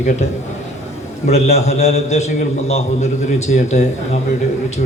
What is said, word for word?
നമ്മുടെ എല്ലാ ഹലാൽ ഉദ്ദേശങ്ങളും അല്ലാഹു നിരന്തരം ചെയ്യട്ടെ.